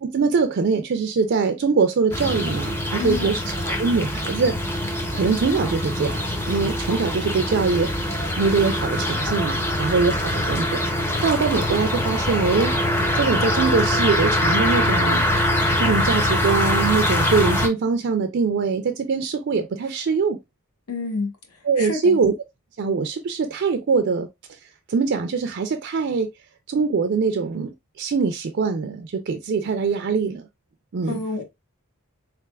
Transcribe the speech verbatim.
那么这个可能也确实是在中国受的教育里面，它会尤其是女孩子，可能从小就是这样，因为从小就是被教育，你得有好的成绩嘛，然后有好的人格。到了美国会发现，诶，这种在中国习以为常的那种那种价值观，那种对人生方向的定位，在这边似乎也不太适用。嗯，对，是的。所以我想我是不是太过的，怎么讲，就是还是太中国的那种心理习惯了，就给自己太大压力了。嗯。嗯，